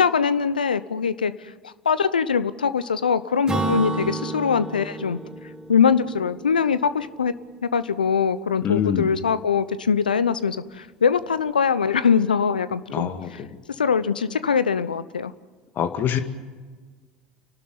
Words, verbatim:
시작은 했는데 거기에 이렇게 확 빠져들지를 못하고 있어서 그런 부분이 되게 스스로한테 좀 불만족스러워요. 분명히 하고 싶어 해 해 가지고 그런 도구들을 음. 사고 이렇게 준비 다 해 놨으면서 '왜 못하는 거야?' 막 이러면서 약간 좀 아 네. 스스로를 좀 질책하게 되는 것 같아요. 아 그러실